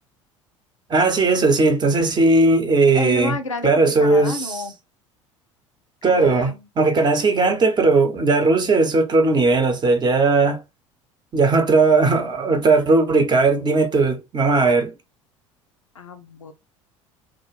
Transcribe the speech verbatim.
Ah, sí, eso sí, entonces sí, Es lo más eh, grande claro, porque eso Canadá no, es, no claro, puede. aunque Canadá es gigante, pero ya Rusia es otro nivel, o sea, ya, ya es otra, otra rúbrica. A ver, dime tú, vamos a ver. Ah, bueno.